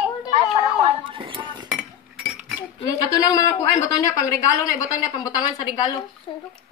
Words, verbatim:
Mm, kato ng mga kuan, butang niya pang regalo na, ibutang niya pang butangan sa regalo.